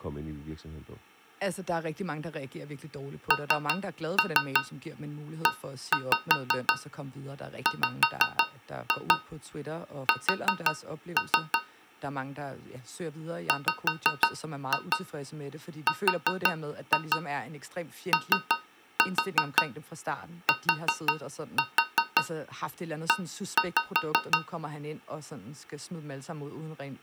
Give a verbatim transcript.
komme ind i virksomheden på? Altså, der er rigtig mange, der reagerer virkelig dårligt på det. Der er mange, der er glade for den mail, som giver dem en mulighed for at sige op med noget løn, og så komme videre. Der er rigtig mange, der, der går ud på Twitter og fortæller om deres oplevelser. Der er mange, der ja, søger videre i andre kodejobs, og som er meget utilfredse med det, fordi de føler både det her med, at der ligesom er en ekstremt fjendtlig indstilling omkring dem fra starten, at de har siddet og sådan, altså haft et eller andet sådan suspekt produkt, og nu kommer han ind og sådan skal smide dem alle sammen ud uden rent